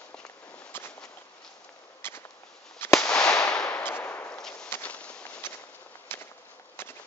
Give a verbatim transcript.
(no speech)